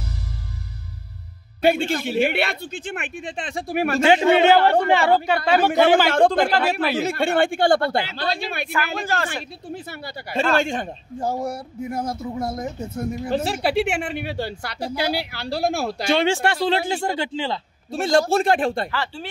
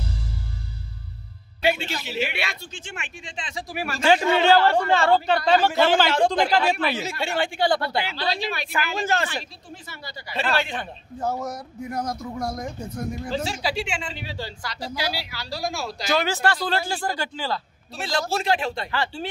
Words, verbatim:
Media चुकीची माहिती देताय असं तुम्ही म्हणताय, मीडियावर तुम्ही आरोप करताय, मग खरी माहिती तुम्ही का देत नाही? खरी माहिती का लपवताय? सांगून जा, तुम्ही सांगा आता काय खरी माहिती सांगा. यावर दीनानाथ रुग्णालय त्याचं निवेदन सर कधी देणार निवेदन? सातत्याने आंदोलन होतं, चोवीस तास उलटले सर घटनेला, तुम्ही लपवून का ठेवताय? हा तुम्ही